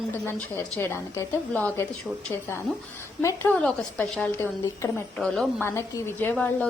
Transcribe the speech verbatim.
ఉంటుందని షేర్ చేయడానికి అయితే వ్లాగ్ అయితే షూట్ చేశాను. మెట్రోలో ఒక స్పెషాలిటీ ఉంది. ఇక్కడ మెట్రోలో మనకి విజయవాడలో